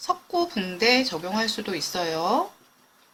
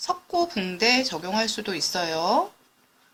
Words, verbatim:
석고 붕대 적용할 수도 있어요.